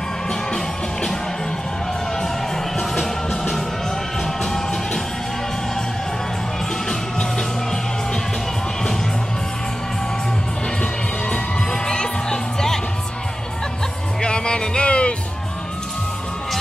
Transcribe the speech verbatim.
On the nose.